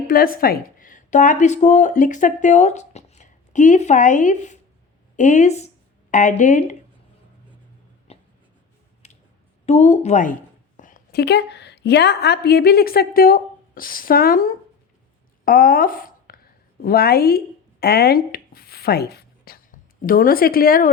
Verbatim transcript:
Plus five, तो आप इसको लिख सकते हो कि five is added to Y, ठीक है। या आप ये भी लिख सकते हो सम ऑफ वाई एंड फाइव। दोनों से क्लियर हो